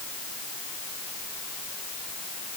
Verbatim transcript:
(no speech)